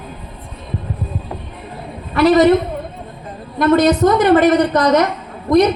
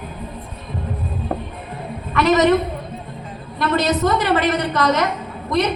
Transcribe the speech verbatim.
அனைவரும் நம்முடைய சுதந்திரம் அடைவதற்காக உயர்